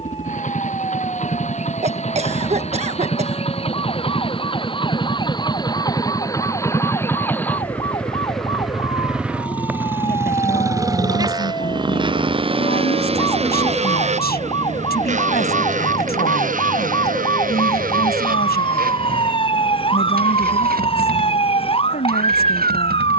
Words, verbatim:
The technology and messaging app are used to social image to be present at the trial. In the concierge library, Madame de Villequiz, her nerves gave way.